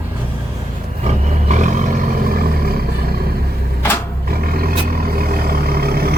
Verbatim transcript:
(no speech)